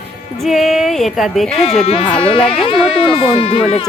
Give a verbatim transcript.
যে এটা দেখে যদি ভালো লাগে নতুন বন্ধু হলে